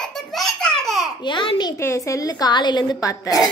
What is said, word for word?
ஏன் நீ செல்லு காலையில இருந்து பார்த்த?